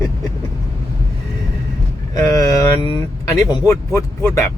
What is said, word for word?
เออมันอันนี้ผมพูดพูดพูดแบบ